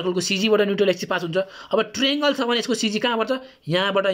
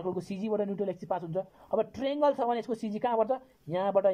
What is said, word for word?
सर्कलको सीजीबाट neutral axis pass हुन्छ अब triangle छ भने यसको सीजी कहाँबाट छ यहाँबाट